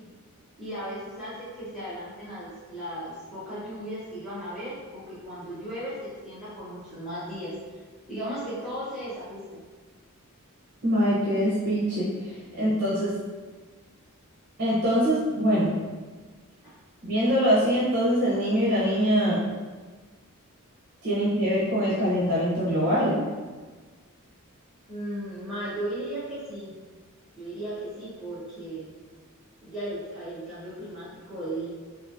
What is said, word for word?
Y a veces hace que se adelanten las, las pocas lluvias que iban a haber o que cuando llueve se extienda por muchos más días. Digamos que todo se desajusta. Ay, qué despiche. Entonces, entonces, bueno, viéndolo así, entonces el niño y la niña tienen que ver con el calentamiento global. Mm, ma, yo diría que sí, yo diría que sí, porque ya el, el cambio climático de,